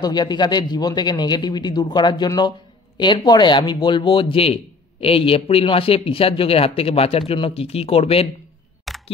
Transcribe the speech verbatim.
জাতিকাদের জীবন থেকে নেগেটিভিটি দূর করার জন্য। এরপরে আমি বলবো যে এই এপ্রিল মাসে পিশাচ যোগের হাত থেকে বাঁচার জন্য কি কি করবেন।